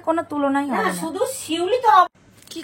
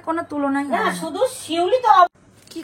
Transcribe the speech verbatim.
কোনো তুলনাই হবে না। শুধু শিউলি তো